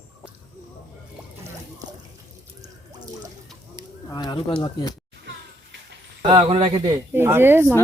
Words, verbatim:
আর আরো কাজ বাকি আছে। হ্যাঁ ওখানে রেখে দে।